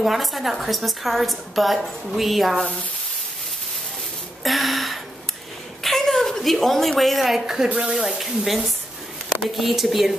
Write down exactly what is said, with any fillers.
We want to send out Christmas cards, but we um, uh, kind of the only way that I could really like convince Nikki to be